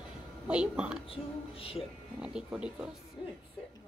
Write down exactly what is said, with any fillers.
What you want? Two shit. Diko Dikos.